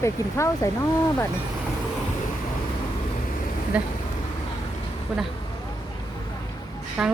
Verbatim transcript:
ไปกินข้าวใส่นอแบบนี้นะคุณนะ